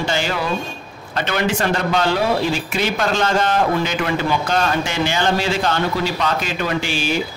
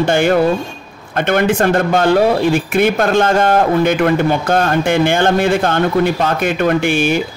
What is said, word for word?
ఉంటాయో అటువంటి సందర్భాల్లో ఇది క్రీపర్ లాగా ఉండేటువంటి మొక్క, అంటే నేల మీదకి ఆనుకుని పాకేటువంటి